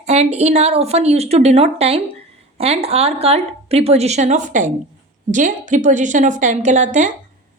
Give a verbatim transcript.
and in are often used to denote time and are called preposition of time. J preposition of time कहलाते हैं.